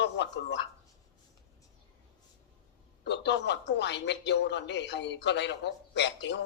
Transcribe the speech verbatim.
ตัวหมดคนวะตัวตัวหมดผู้ให้เม็ดเดียวตอนนี้ให้ก็ได้หรอกหกแปดถึง